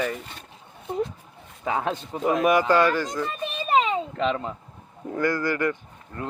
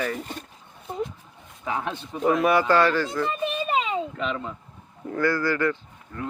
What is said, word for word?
তাস কোথায়? মাথা আছে কারমা লেজেডের